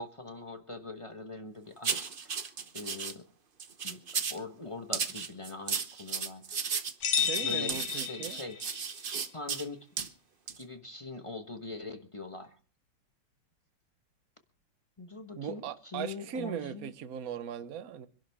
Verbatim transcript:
falan orada böyle aralarında bir aşk e, or, orada birbirlerine aşık oluyorlar. Şey, böyle şey, şey pandemik gibi bir şeyin olduğu bir yere gidiyorlar. Dur bakayım, bu a- aşk filmi mi peki bu normalde? Hani